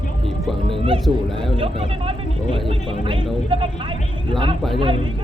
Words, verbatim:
อีกฝั่งหนึ่งไม่สู้แล้วนะครับเพราะว่าอีกฝั่งหนึ่งเขาล้ำไปจน